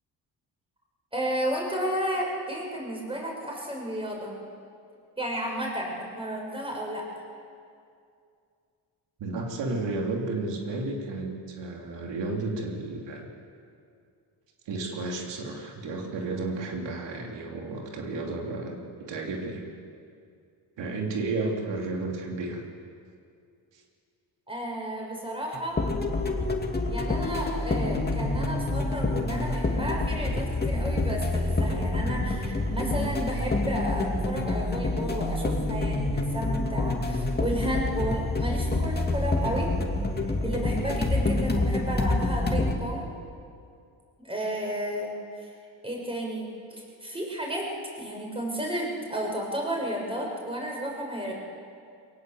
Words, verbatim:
آه وانت بقى ايه بالنسبة لك احسن رياضة؟ يعني عامة اتمرنتها او لا؟ من أحسن الرياضات بالنسبة لي كانت آه، رياضة ال- الاسكواش. بصراحة دي أكتر رياضة أنا بحبها يعني، وأكتر رياضة ب- بتعجبني. آه، أنت إيه أكتر رياضة بتحبيها؟ آه بصراحة، يعني انا آه كان انا اتفرج وان انا بحبها في رياضات كتير قوي بستلذها. يعني انا مثلا بحب اتفرج على الفولي بول واشوفها، يعني بحسها ممتعة. والهاند بول ماليش في كرة القدم قوي. اللي بحبها جدا جدا وبحب العبها بينج بونج. آه ايه تاني؟ في حاجات يعني considered او تعتبر رياضات وانا مش بفهم هي